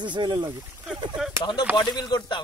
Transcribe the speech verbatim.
লাগে তখন তো বডি বিল করতাম।